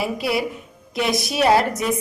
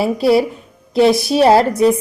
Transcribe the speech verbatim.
ব্যাংকের ক্যাশিয়ার যে